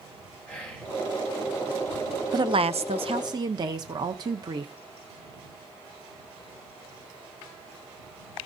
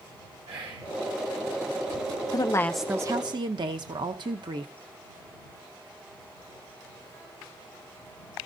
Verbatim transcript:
But at last, those halcyon days were all too brief.